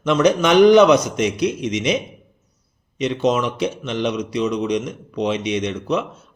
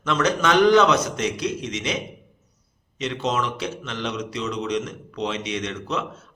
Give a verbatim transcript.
നമ്മുടെ നല്ല വശത്തേക്ക് ഇതിനെ ഈ ഒരു കോണൊക്കെ നല്ല വൃത്തിയോടുകൂടി ഒന്ന് പോയിന്റ് ചെയ്തെടുക്കുക.